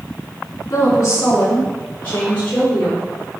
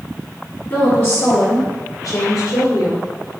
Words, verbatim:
Now the solemn James Jovial.